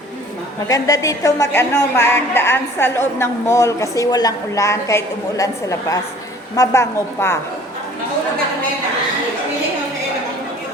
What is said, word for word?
Maganda dito mag-ano, magdaan sa loob ng mall kasi walang ulan, kahit umulan sa labas. Mabango pa.